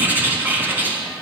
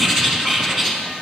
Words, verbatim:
(no speech)